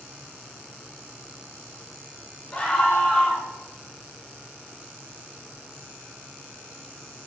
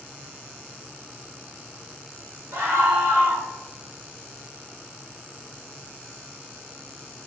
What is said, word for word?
(no speech)